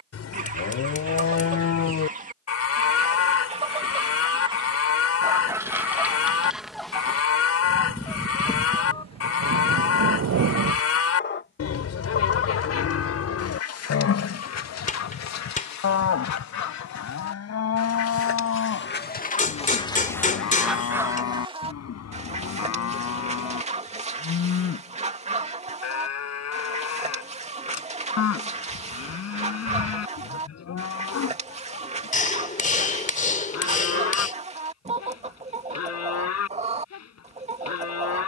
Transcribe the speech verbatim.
(no speech)